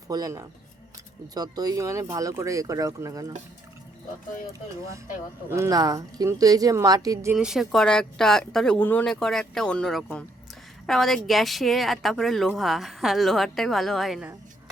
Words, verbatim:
ফোলে না, যতই মানে ভালো করে এ করা হোক না কেন। না কিন্তু এই যে মাটির জিনিসে করা একটা, তারপরে উনুনে করা একটা অন্যরকম, আর আমাদের গ্যাসে আর তারপরে লোহা, আর লোহারটাই ভালো হয় না।